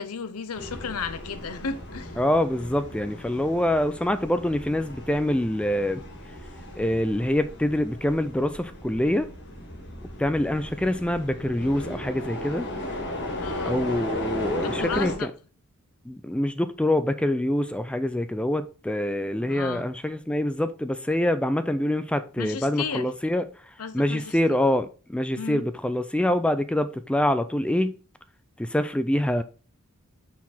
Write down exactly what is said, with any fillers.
دي والفيزا وشكرا على كده. اه بالظبط يعني، فاللي هو وسمعت برضو ان في ناس بتعمل آه، آه، اللي هي بتدرس بتكمل دراسة في الكلية، وبتعمل انا مش فاكر اسمها بكالوريوس او حاجة زي كده، او اه مش دكتوراه فاكر هي كان- قصدك؟ مش دكتوراه، بكالوريوس او حاجة زي كده هو اللي هي انا اه مش فاكر اسمها ايه بالظبط، بس هي عامة بيقولوا ينفع ت- بعد ما ماجستير، تخلصيها. قصدك ماجستير، ماجستير. اه ماجستير مم. بتخلصيها، وبعد كده بتطلعي على طول ايه، تسافري بيها